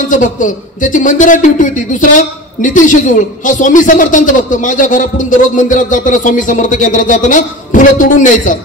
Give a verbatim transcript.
भक्त, ज्याची मंदिरात ड्युटी होती. दुसरा नितीन शिजूळ, हा स्वामी समर्थांचा भक्त. माझ्या घरापुढून दररोज मंदिरात जाताना, स्वामी समर्थ केंद्रात जाताना फुलं तोडून न्यायचा.